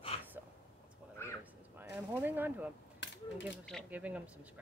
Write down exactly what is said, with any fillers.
So that's one of the reasons why I'm holding on to them and give, giving them some scratch.